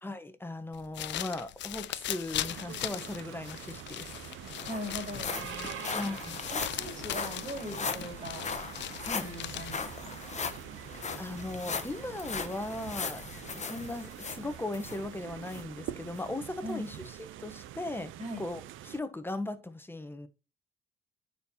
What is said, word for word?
はい、あの、まあ、ホークスに関してはそれぐらいの知識です。なるほど。はい。選手はどういうところが好きにしたんですか？あの、今は、そんなすごく応援してるわけではないんですけど、まあ、大阪桐蔭はい。出身として、はい。こう、広く頑張ってほしいん